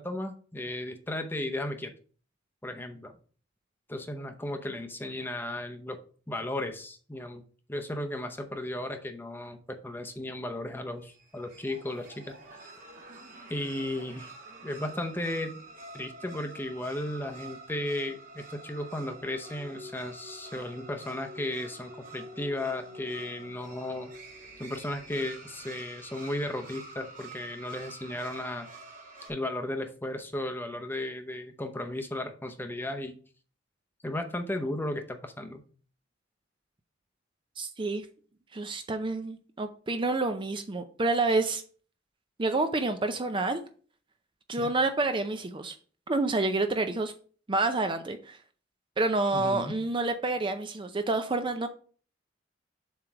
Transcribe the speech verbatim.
toma, eh, distráete y déjame quieto, por ejemplo. Entonces no es como que le enseñen a él los valores, digamos. Creo que eso es lo que más se ha perdido ahora, que no, pues, no le enseñan valores a los, a los chicos, las chicas. Y es bastante triste porque igual la gente, estos chicos cuando crecen, o sea, se vuelven personas que son conflictivas, que no, son personas que se, son muy derrotistas porque no les enseñaron a, el valor del esfuerzo, el valor de, de compromiso, la responsabilidad, y es bastante duro lo que está pasando. Sí, yo sí también opino lo mismo, pero a la vez, yo como opinión personal, yo no le pegaría a mis hijos. O sea, yo quiero tener hijos más adelante, pero no, Ujú. no le pegaría a mis hijos. De todas formas, no